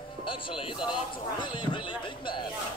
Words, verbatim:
Actually, the name's Really, Really Big Man.